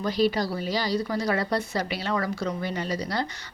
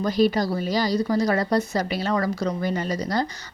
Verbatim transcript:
ரொம்ப ஹீட் ஆகும் இல்லையா, இதுக்கு வந்து கடப்பாசி சாப்பிட்டிங்கன்னா உடம்புக்கு ரொம்பவே நல்லதுங்க.